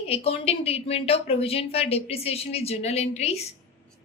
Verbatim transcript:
Accounting treatment of provision for depreciation with journal entries.